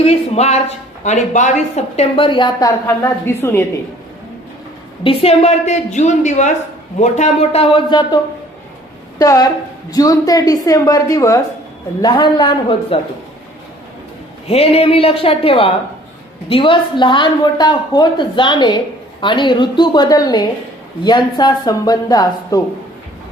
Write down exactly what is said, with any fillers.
तेवीस मार्च आणि बावीस सप्टेंबर या तारखांना दिसून येते. डिसेंबर ते जून दिवस मोठा मोठा होत जातो, तर जून ते डिसेंबर दिवस लहान लहान होत जातो. हे नेहमी लक्षात ठेवा, दिवस लहान मोठा होत जाणे आणि ऋतू बदलणे यांचा संबंध असतो.